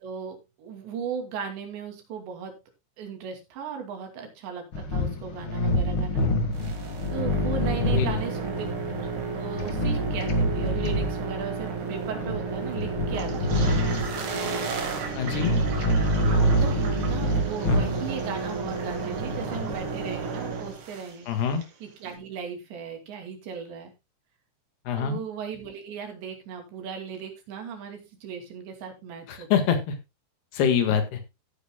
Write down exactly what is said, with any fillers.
तो वो गाने में उसको बहुत इंटरेस्ट था और बहुत अच्छा लगता था उसको गाना वगैरह गाना। तो वो नए-नए जी। गाने सुनती थी ना, तो वो सीख के आती थी और लिरिक्स वगैरह वैसे पेपर पे होता है ना, लिख के आती थी। हाँ जी। तो हम ना वो वही गाना बहुत गाते थे, जैसे हम बैठे रहेंगे ना, सोचते रहेंगे हाँ, हाँ। कि क्या ही लाइफ है, क्या ही चल रहा है। हाँ, तो हाँ। वो वही बोलेगी, यार देख ना पूरा लिरिक्स ना हमारे सिचुएशन के साथ मैच होता है। सही बात है।